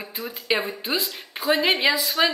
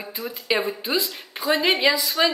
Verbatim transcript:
toutes et à vous tous. Prenez bien soin de